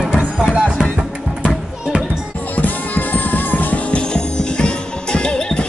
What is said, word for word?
拍大星。